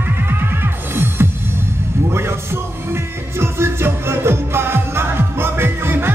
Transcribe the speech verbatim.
我要送你九十九个豆瓣。